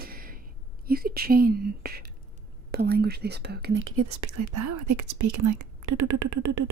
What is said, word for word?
you could change the language they spoke, and they could either speak like that or they could speak in like